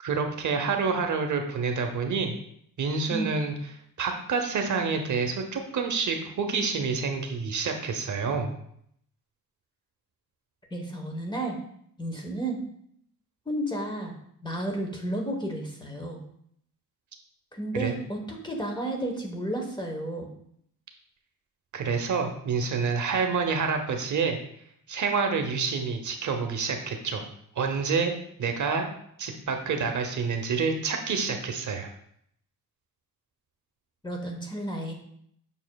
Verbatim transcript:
그렇게 하루하루를 보내다 보니 음. 민수는 바깥 세상에 대해서 조금씩 호기심이 생기기 시작했어요. 그래서 어느 날 민수는 혼자 마을을 둘러보기로 했어요. 그래, 근데 어떻게 나가야 될지 몰랐어요. 그래서 민수는 할머니, 할아버지의 생활을 유심히 지켜보기 시작했죠. 언제 내가 집 밖을 나갈 수 있는지를 찾기 시작했어요. 그러던 찰나에